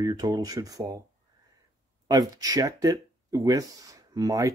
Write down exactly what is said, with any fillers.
your total should fall. I've checked it with my